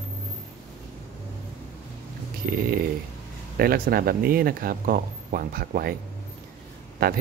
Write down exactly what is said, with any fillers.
โอเคได้ลักษณะแบบนี้นะครับก็วางผักไว้ตัด